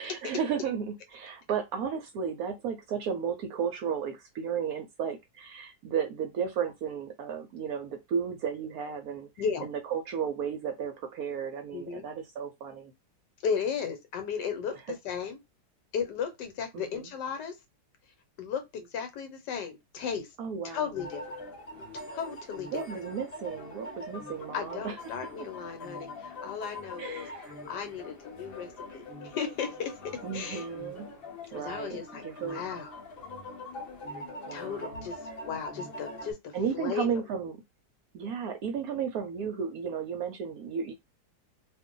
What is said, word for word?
But honestly, that's, like, such a multicultural experience, like, the the difference in, uh, you know, the foods that you have and Yeah. and the cultural ways that they're prepared, I mean, Mhm. that is so funny. It is. I mean, it looked the same. It looked exact the Mhm. enchiladas looked exactly the same. Taste, Oh, totally wow. different. Totally What was different. missing? What was missing, I mom? don't start me to line, honey. All I know is I needed a new recipe. Mhm. 'Cause I was Right, just like, give her "Wow." Total wow. just wow, just the just the And even coming flavor. from yeah, even coming from you who, you know, you mentioned you